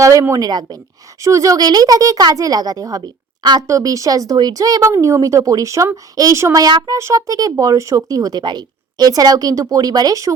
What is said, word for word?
তবে মনে রাখবেন, সুযোগ এলেই তাকে কাজে লাগাতে হবে। আত্মবিশ্বাস, ধৈর্য এবং নিয়মিত পরিশ্রম এই সময় আপনার সব থেকে বড় শক্তি হতে পারে। এছাড়াও কিন্তু পরিবারের